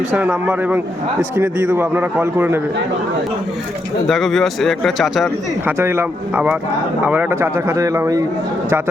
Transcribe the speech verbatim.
ডিসক্রিপশনে নাম্বার এবং স্ক্রিনে দিয়ে দেবো, আপনারা কল করে নেবে। দেখো ভিউয়ার্স, একটা চাচার খাঁচা এলাম, আবার আবার একটা চাচার খাঁচা এলাম। এই চাচা